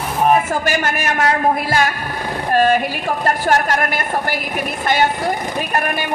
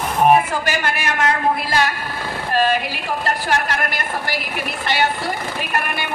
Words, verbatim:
চবে মানে আমাৰ মহিলা হেলিকপ্টাৰ চোৱাৰ কাৰণে চবে সেইখিনি চাই আছো সেইকাৰণে